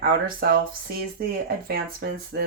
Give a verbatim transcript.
outer self sees the advancements that